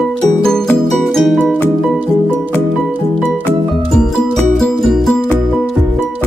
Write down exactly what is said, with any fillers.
(no speech)